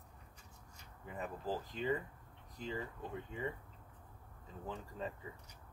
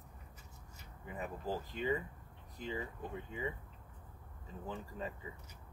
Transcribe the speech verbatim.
We're going to have a bolt here, here, over here, and one connector.